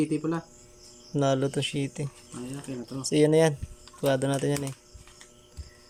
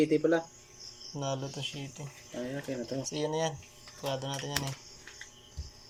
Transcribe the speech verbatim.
City pala. Nalo to City. Ay, okay na to. So yan na yan. Kuwado natin yan eh.